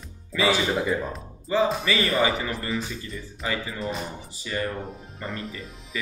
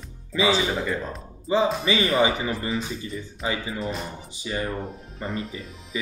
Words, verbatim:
メインいただければはメインは相手の分析です。相手の試合を、まあ、見てで